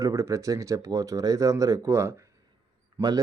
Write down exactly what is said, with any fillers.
ఇప్పుడు ప్రత్యేకంగా చెప్పుకోవచ్చు. రైతులందరూ ఎక్కువ మల్లె